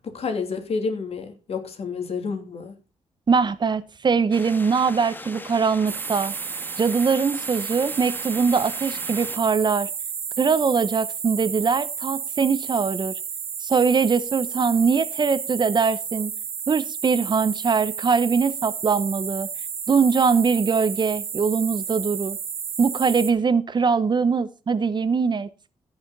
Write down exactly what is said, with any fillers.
Bu kale zaferim mi yoksa mezarım mı? Mehbet, sevgilim, naber ki bu karanlıkta? Cadıların sözü mektubunda ateş gibi parlar. Kral olacaksın dediler, taht seni çağırır. Söyle cesur tan, niye tereddüt edersin? Hırs bir hançer, kalbine saplanmalı. Duncan bir gölge, yolumuzda durur. Bu kale bizim krallığımız, hadi yemin et.